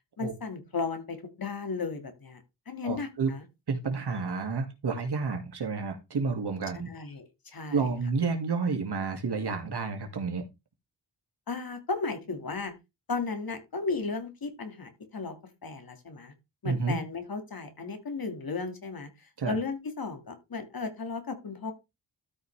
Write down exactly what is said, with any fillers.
โมันสอ้ ั่นคลอนไปทุกด้านเลยแบบเนี้ย อันเนี้ยอ๋อ คือหนักนะ เป็นปัญหาหลายอย่างใช่ไหมครับ? ที่มารวมกัใชน ่ ใช่ลองค่ะ แยกย่อยมาทีละอย่างได้ไหมครับตรงนี้? อา ก็หมายถึงว่า ตอนนั้นน่ะก็มีเรื่องที่ปัญหาที่ทะเลาะกับแฟนแล้วใช่ไหม เหมอืือนอฮแฟึ นไม่เข้าใจ อันเนี้ยก็ หนึ่ง เรื่องใช่ไหม แลคร้ัวบ เรื่องที่ สอง ก็เหมือน เอ่อ ทะเลาะกับคุณพ่อ